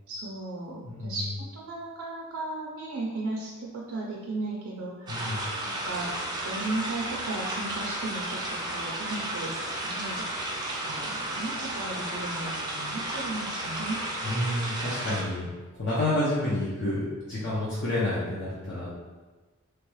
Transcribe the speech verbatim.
そう、仕うん。事がなかなかね、減らすってことはできないけど、なんか、忘年会とか参加してもちょっとこう、うまくね、あの、ね、関わり取れないのかなって思いますね。うーん、確かに。こう、なかなかジムに行く時間も作れないってなったら